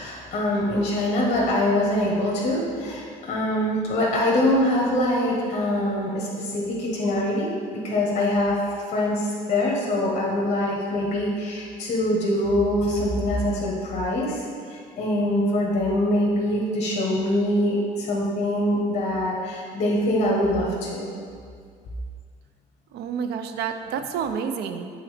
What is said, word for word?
um, in China, but I wasn't able to. Um, but I don't have like um, a specific itinerary because I have friends there, so I would like maybe to do something as a surprise and for them maybe to show me something that they think I would love to. Oh my gosh, that that's so amazing.